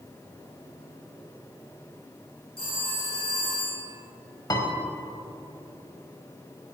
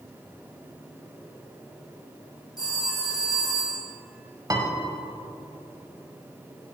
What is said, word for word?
(no speech)